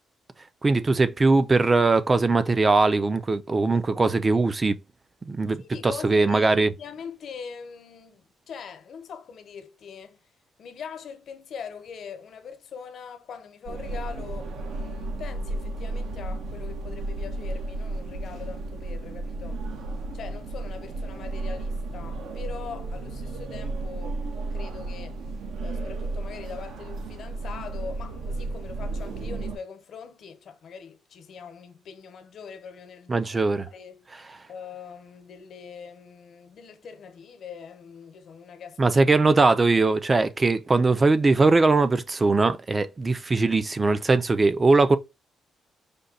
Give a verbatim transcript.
Quindi tu sei più per eh, cose materiali, comunque, o comunque cose che usi, m- Sì, piuttosto che comunque magari... effettivamente, mh, cioè, non so come dirti, mi piace il pensiero che una persona quando mi fa un regalo, mh, pensi effettivamente a quello che potrebbe piacermi, non un regalo tanto per, capito? Cioè, non sono una persona materialista, però allo stesso tempo credo che, eh, soprattutto magari da parte di un fidanzato, ma così come lo faccio anche io nei suoi confronti, cioè magari ci sia un impegno maggiore proprio nel Maggiore. cercare ehm, delle, mm, delle alternative. Mm, Io sono una che Ma sai che ho assolutamente... notato io? Cioè, che quando fai, devi fare un regalo a una persona è difficilissimo, nel senso che o la